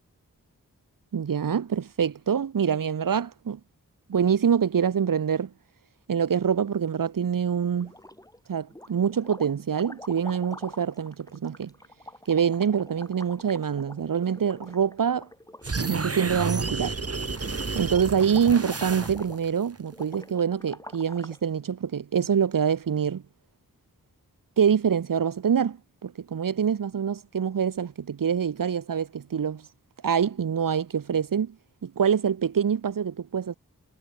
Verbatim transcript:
Ya, perfecto. Mira, mira, en verdad, buenísimo que quieras emprender en lo que es ropa porque en verdad tiene un, o sea, mucho potencial. Si bien hay mucha oferta, hay muchas personas que, que venden, pero también tiene mucha demanda. O sea, realmente ropa la gente siempre va a necesitar. Entonces ahí importante primero, como tú dices, que bueno que, que ya me dijiste el nicho porque eso es lo que va a definir qué diferenciador vas a tener. Porque como ya tienes más o menos qué mujeres a las que te quieres dedicar, ya sabes qué estilos hay y no hay que ofrecen y cuál es el pequeño espacio que tú puedes